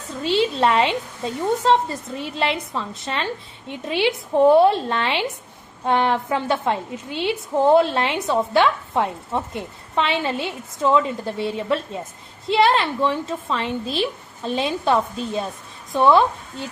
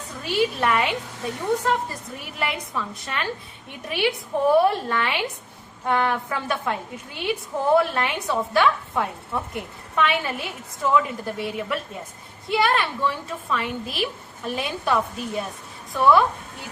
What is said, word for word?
read line, the use of this read lines function, it reads whole lines uh, from the file. It reads whole lines of the file. Okay. Finally, it's stored into the variable s. Here I am going to find the length of the s. So, it